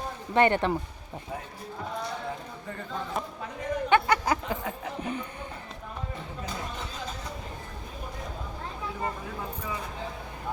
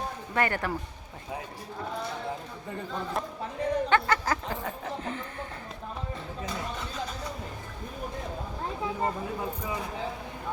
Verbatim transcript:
Bye రా తమ్ముడు. Bye.